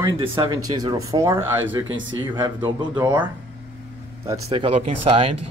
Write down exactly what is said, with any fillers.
In the seventeen oh four, as you can see, you have double door. Let's take a look inside.